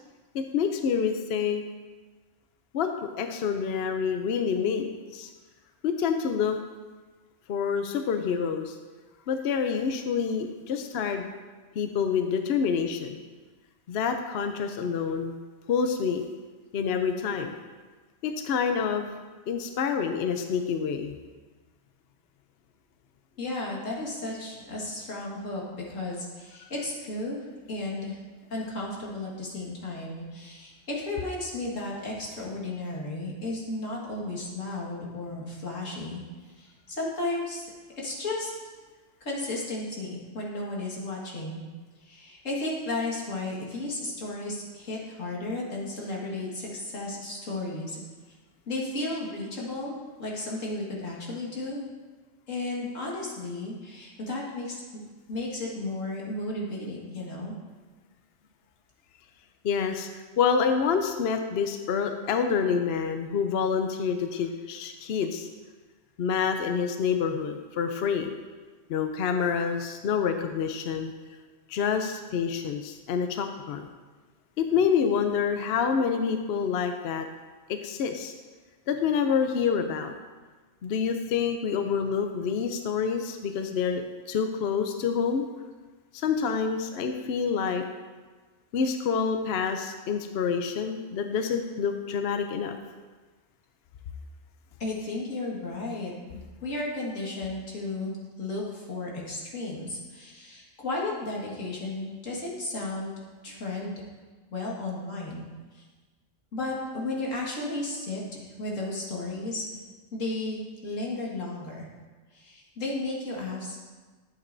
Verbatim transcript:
It makes me rethink what extraordinary really means. We tend to look for superheroes, but they are usually just tired people with determination. That contrast alone pulls me in every time. It's kind of inspiring in a sneaky way. Yeah, that is such a strong hook because it's true and uncomfortable at the same time. It reminds me that extraordinary is not always loud or flashy. Sometimes it's just consistency when no one is watching. I think that is why these stories hit harder than celebrity success stories. They feel reachable, like something we could actually do. And honestly, that makes makes it more motivating, you know. Yes, well, I once met this er- elderly man who volunteered to teach kids math in his neighborhood for free. No cameras, no recognition, just patience and a chalkboard. It made me wonder how many people like that exist that we never hear about. Do you think we overlook these stories because they're too close to home? Sometimes I feel like we scroll past inspiration that doesn't look dramatic enough. I think you're right. We are conditioned to look for extremes. Quiet dedication doesn't sound trend well online. But when you actually sit with those stories, they linger longer. They make you ask,